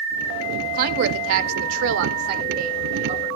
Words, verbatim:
Kleinworth attacks the Trill on the second date.